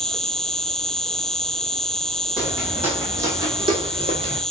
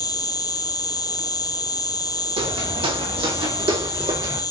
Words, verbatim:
(no speech)